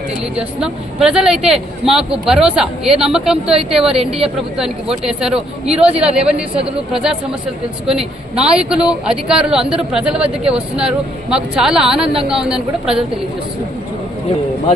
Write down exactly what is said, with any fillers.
తెలియజేస్తున్నాం. ప్రజలైతే మాకు భరోసా ఏ నమ్మకంతో అయితే వారు ఎన్డీఏ ప్రభుత్వానికి ఓటేశారో ఈ రోజు ఇలా రెవెన్యూ సదులు ప్రజా సమస్యలు తెలుసుకుని నాయకులు అధికారులు అందరూ ప్రజల వద్దకే వస్తున్నారు. మాకు చాలా ఆనందంగా ఉందని కూడా ప్రజలు తెలియజేస్తున్నారు.